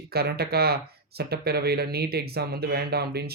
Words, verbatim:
Karnataka சட்டப்பேரவையில NEET exam வந்து வேண்டாம் அப்படின்னு